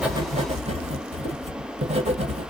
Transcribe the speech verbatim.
(no speech)